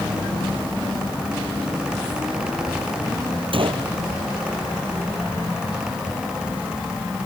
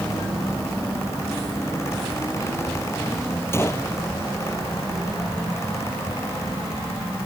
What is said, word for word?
(no speech)